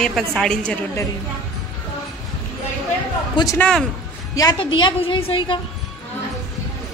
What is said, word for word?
अपन साड़ी जरूर डरी कुछ ना या तो दिया बुझाई सही का